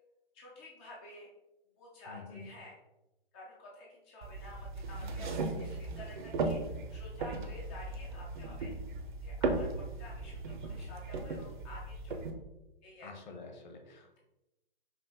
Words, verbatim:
সঠিকভাবে বোঝা হুম, যে হুম। হ্যাঁ, কারোর কথায় কিচ্ছু হবে না। আমাদের আমাকে আমার নিজের সিদ্ধান্তটা নিয়ে সোজা হয়ে দাঁড়িয়ে ভাবতে হবে যে আমার ঘরটা আমি সুন্দর করে সাজাবো এবং আমি চলবো। এই আরকি। আসলে, আসলে।